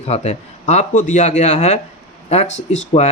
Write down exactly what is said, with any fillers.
दिखाते हैं। आपको दिया गया है एक्स स्क्वायर